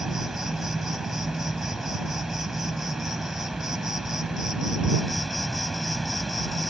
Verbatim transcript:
(no speech)